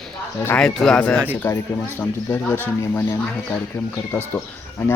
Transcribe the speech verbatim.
काय तुझा कार्यक्रम असतो. आमच्या दरवर्षी नियमाने आम्ही हा कार्यक्रम करत असतो आणि